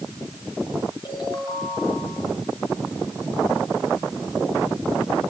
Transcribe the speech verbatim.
(no speech)